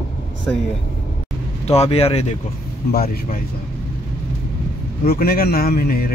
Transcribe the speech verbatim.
सही है। तो अब यार ये देखो बारिश भाई साहब रुकने का नाम ही नहीं।